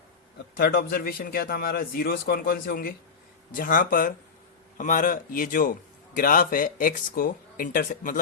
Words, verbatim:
अब third observation क्या था हमारा, जीरोस कौन कौन से होंगे, जहाँ पर हमारा ये जो ग्राफ है एक्स को इंटरसेक्ट मतलब